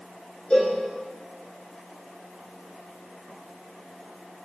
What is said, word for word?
(no speech)